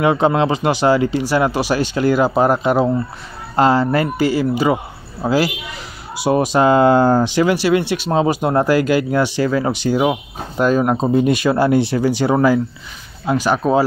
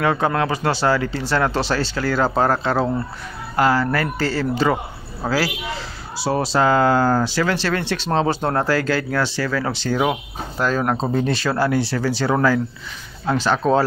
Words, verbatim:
Ka mga boss no sa dipinsa na to sa Escalera para karong uh, nine p m draw. Okay? So sa seven seven six mga boss no natay guide nga seven og zero. Tayon ang combination ani seven zero nine ang sa ako